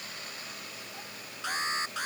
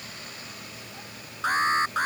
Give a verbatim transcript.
(no speech)